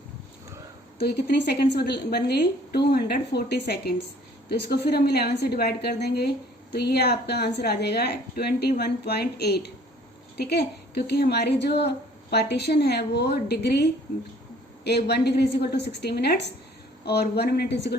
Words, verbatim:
तो ये कितनी सेकंड्स बन गई, टू हंड्रेड फोर्टी सेकंड्स। तो इसको फिर हम इलेवन से डिवाइड कर देंगे तो ये आपका आंसर आ जाएगा ट्वेंटी वन पॉइंट एट। ठीक है, क्योंकि हमारी जो पार्टीशन है वो डिग्री, एक one degree is equal to sixty minutes और वन मिनट इज इक्वल